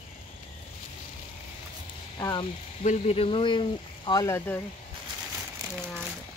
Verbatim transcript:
Um, we'll be removing all other, and